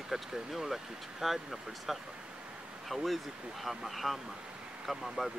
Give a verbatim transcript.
Katika eneo la kiitikadi na falsafa hawezi kuhamahama kama ambavyo